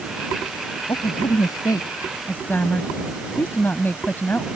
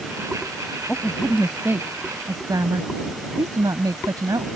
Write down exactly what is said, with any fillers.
Okay, what a mistake. As grammars, please do not make such an